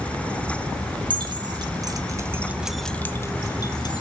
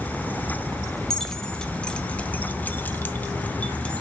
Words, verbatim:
(no speech)